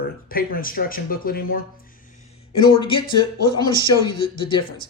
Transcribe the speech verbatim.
paper instruction booklet anymore. In order to get to, well, I'm going to show you the, the difference.